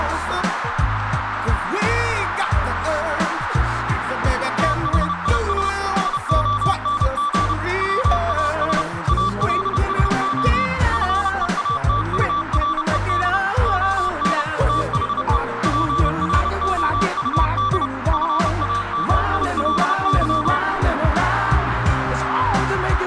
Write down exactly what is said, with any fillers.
(no speech)